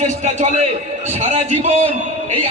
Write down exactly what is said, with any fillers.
চেষ্টা চলে সারা জীবন এই